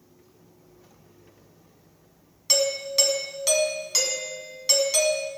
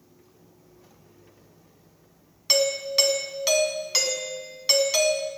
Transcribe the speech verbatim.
(no speech)